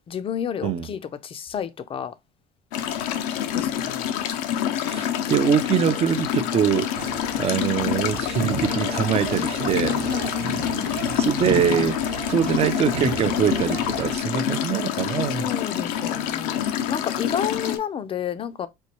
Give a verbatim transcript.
自分より大きいとか小さいとか、うん、で大きいのを来るとちょっとあの心理的に構えたりしてそれでそうでないとキャンキャン吠えたりとかそんな感じなのかな。そうですよね。なんか意外なのでなんか